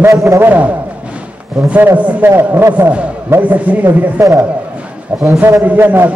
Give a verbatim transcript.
Más que elabora, profesora Silvia Rosa, Loisa Chirino, directora, la profesora Liliana